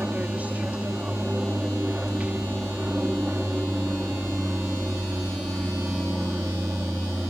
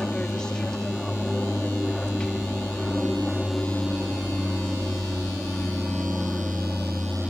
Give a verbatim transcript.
(no speech)